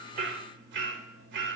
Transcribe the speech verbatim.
(no speech)